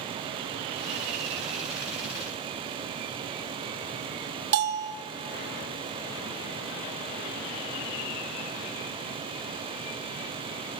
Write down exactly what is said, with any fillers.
(no speech)